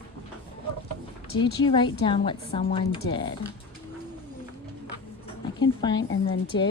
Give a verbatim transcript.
Did you write down what someone did? I can find, and then did